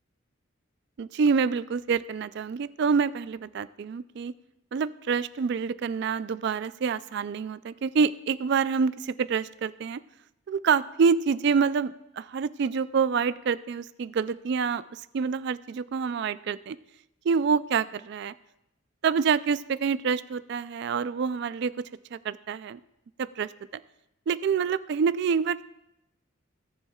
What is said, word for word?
जी, मैं बिल्कुल शेयर करना चाहूँगी। तो मैं पहले बताती हूँ कि मतलब ट्रस्ट बिल्ड करना दोबारा से आसान नहीं होता, क्योंकि एक बार हम किसी पे ट्रस्ट करते हैं, तो हम काफ़ी चीज़ें मतलब हर चीज़ों को अवॉइड करते हैं, उसकी गलतियाँ, उसकी मतलब हर चीज़ों को हम अवॉइड करते हैं कि वो क्या कर रहा है। तब जाके उस पे कहीं ट्रस्ट होता है और वो हमारे लिए कुछ अच्छा करता है, तब ट्रस्ट होता है। लेकिन मतलब कहीं न कहीं एक बार